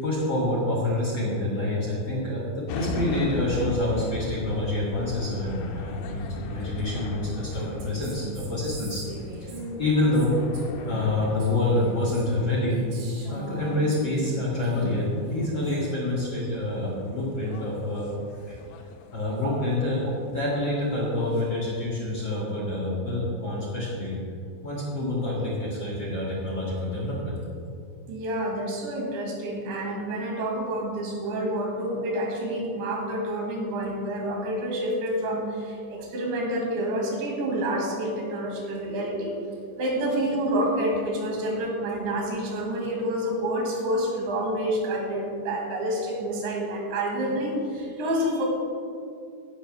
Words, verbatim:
pushed forward, often risking their lives. I think uh, th- this period uh, shows how space technology advances uh, uh, education roots the stuff of presence, of persistence. Even though uh, the world wasn't ready uh, to embrace space uh, travel yet, these early experiments laid uh, a blueprint of uh, uh, blueprint uh, that later uh, government institutions uh, would uh, build upon, especially once global conflict accelerated uh, technological development. Yeah, that's so interesting. And when I talk about this World War Two, it actually marked the turning point where rocketry shifted from experimental curiosity to large scale technological reality. Like the V two rocket, which was developed by Nazi Germany, it was the world's first long range guided ba- ballistic missile, and arguably, it was the